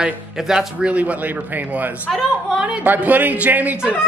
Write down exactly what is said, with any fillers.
if that's really what labor pain was. I don't want it. By putting Jamie to the